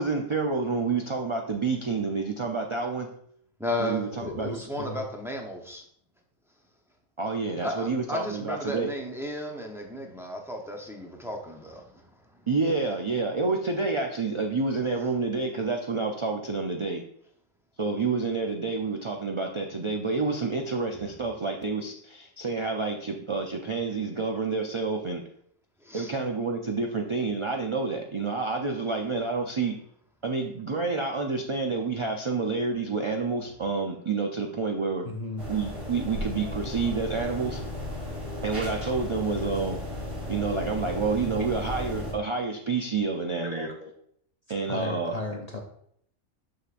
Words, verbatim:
in Pharaoh's room, we was talking about the bee kingdom. Did you talk about that one? No, we about it was one about the mammals. Oh yeah, that's I, what he was talking about. I just remember about that today. Name M and Enigma. I thought that's who you were talking about. Yeah, yeah. It was today actually. If you was in that room today, because that's when I was talking to them today. So if you was in there today, we were talking about that today. But it was some interesting stuff. Like they was saying how like uh, chimpanzees govern themselves, and they were kind of going into different things. And I didn't know that. You know, I, I just was like, man, I don't see. I mean, granted, I understand that we have similarities with animals, um, you know, to the point where mm-hmm. we, we, we could be perceived as animals. And what I told them was, uh, you know, like, I'm like, well, you know, we're a higher a higher species of an animal. And, higher, uh, higher